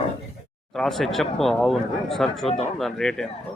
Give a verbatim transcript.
Cross HF ఆవు ఉంది, ఒకసారి చూద్దాం దాని రేట్ ఏంటో.